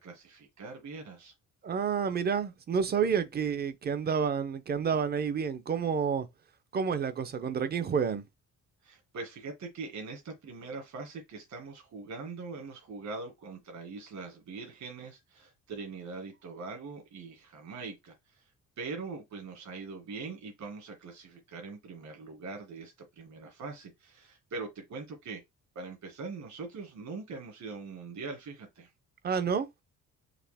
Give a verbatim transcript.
clasificar, vieras. Ah, mirá, no sabía que, que andaban, que andaban ahí bien. ¿Cómo, cómo es la cosa? ¿Contra quién juegan? Pues fíjate que en esta primera fase que estamos jugando, hemos jugado contra Islas Vírgenes, Trinidad y Tobago y Jamaica. Pero pues nos ha ido bien y vamos a clasificar en primer lugar de esta primera fase. Pero te cuento que, para empezar, nosotros nunca hemos ido a un mundial, fíjate. Ah, ¿no?